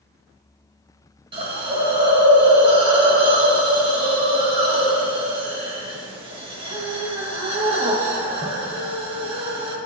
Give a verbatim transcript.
(no speech)